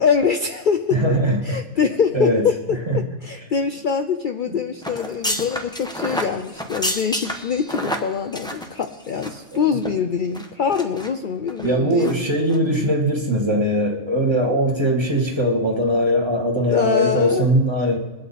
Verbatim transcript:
Evet. Evet. Demişlerdi ki bu demişlerdi hani bana da çok şey gelmişti. Yani değişik ne ki bu falan. Yani, ka- yani buz bildiğin. Kar mı buz mu Ya bilmiyorum bu değil. şey gibi düşünebilirsiniz hani öyle ortaya bir şey çıkaralım Adana'ya Adana'ya ait Aa, olsun.